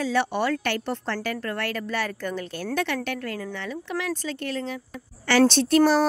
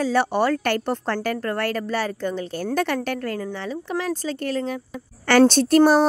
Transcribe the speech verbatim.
இல்லை all type of content ப்ரொவைடபிளாக இருக்குது. உங்களுக்கு எந்த கண்டென்ட் வேணும்னாலும் கமெண்ட்ஸில் கேளுங்க. அண்ட் சித்திமாவும்